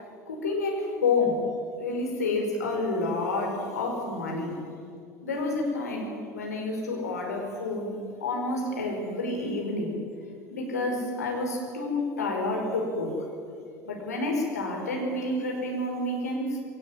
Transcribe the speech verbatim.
Cooking at home really saves a lot of money. There was a time when I used to order food almost every evening because I was too tired to cook. But when I started meal prepping on weekends,